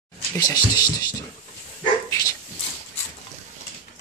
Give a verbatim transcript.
よしよしよしよし。